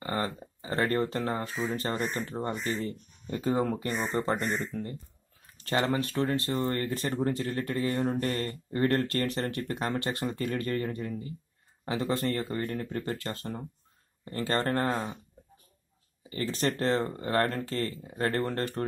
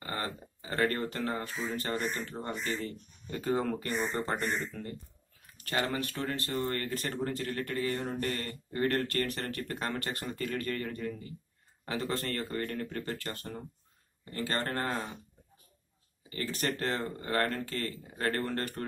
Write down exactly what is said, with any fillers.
Ready అవుతున్న students ఎవరైతే ఉంటారో వాళ్ళకి ఇది ఎక్కువగా ముఖ్యంగా ఉపయోగపడడం జరుగుతుంది. చాలామంది స్టూడెంట్స్ అగ్రిసెట్ గురించి రిలేటెడ్గా ఏమైనా ఉండే వీడియోలు చేయండి సార్ అని చెప్పి కామెంట్ సెక్షన్లో తెలియజేయడం జరిగింది. అందుకోసం ఈ యొక్క వీడియోని ప్రిపేర్ చేస్తాను. ఇంకెవరైనా అగ్రిసెట్ రాయడానికి రెడీ ఉండే స్టూడెంట్